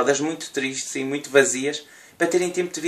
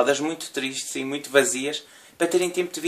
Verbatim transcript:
muito tristes e muito vazias para terem tempo de